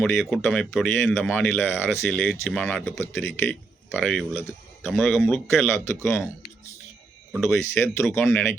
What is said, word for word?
நம்முடைய கூட்டமைப்புடைய இந்த மாநில அரசியல் எழுச்சி மாநாட்டு பத்திரிகை பரவி உள்ளது. தமிழகம் முழுக்க எல்லாத்துக்கும் கொண்டு போய் சேர்த்துருக்கோன்னு நினைக்கிறேன்.